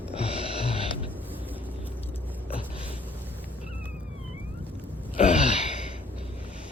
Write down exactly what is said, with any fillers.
(no speech)